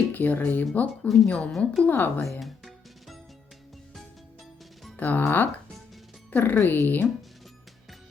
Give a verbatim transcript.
Скільки рибок в ньому плаває? Так, три.